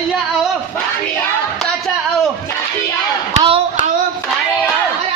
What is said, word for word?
भैया आओ, चाचा आओ, आओ आओ।